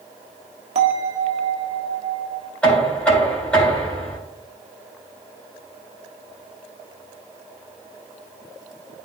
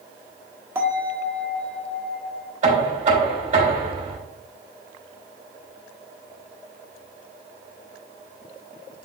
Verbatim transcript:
(no speech)